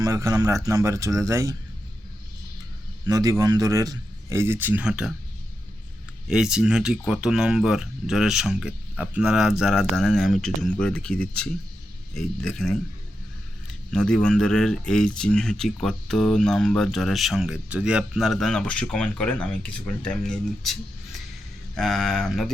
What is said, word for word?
এখন আমরা আট নাম্বারে চলে যাই। নদী বন্দরের এই যে চিহ্নটা, এই চিহ্নটি কত নম্বর জ্বরের সংকেত? আপনারা যারা জানেন আমি একটু জুম করে দেখিয়ে দিচ্ছি। এই দেখে নেই, নদী বন্দরের এই চিহ্নটি কত নম্বর জ্বরের সংকেত? যদি আপনারা জানেন অবশ্যই কমেন্ট করেন, আমি কিছুক্ষণ টাইম নিয়ে নিচ্ছি। নদী